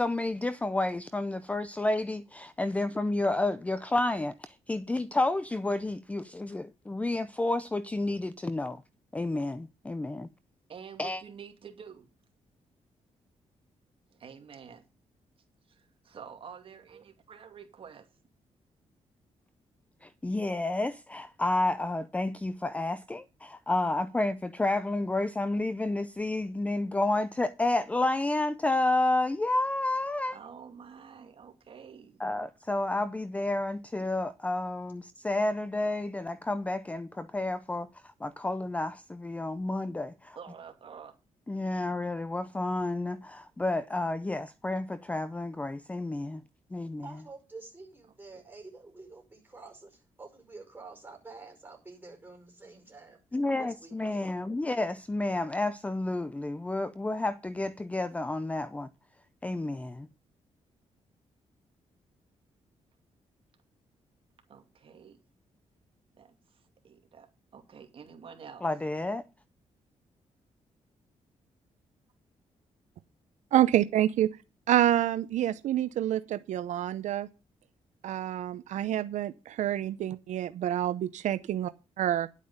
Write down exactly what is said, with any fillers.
so many different ways, from the first lady and then from your uh, your client. He he told you what he you reinforced what you needed to know. Amen. Amen. And what you need to do. Amen. So, are there any prayer requests? Yes, I uh, thank you for asking. Uh, I'm praying for traveling grace. I'm leaving this evening, going to Atlanta. Yay! Oh my, okay. Uh, so I'll be there until um, Saturday. Then I come back and prepare for my colonoscopy on Monday. Yeah, really, what fun. But uh, yes, praying for traveling grace. Amen. Amen. I hope to see you there, Ada. We're going to be crossing. Hopefully we'll cross our paths. I'll be there during the same time. Yes, ma'am. Yes, ma'am. Absolutely. We'll, we'll have to get together on that one. Amen. Okay. That's Ada. Okay. Anyone else? Claudette? Okay, thank you. Um, yes, we need to lift up Yolanda. Um, I haven't heard anything yet, but I'll be checking on her